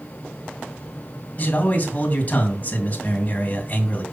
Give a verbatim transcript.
You should always hold your tongue, said Miss Berengaria angrily.